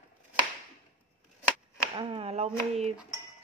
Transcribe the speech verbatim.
อ่าเรามี